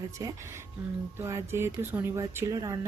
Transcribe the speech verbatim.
আছে। তো আর যেহেতু শনিবার ছিল রান্না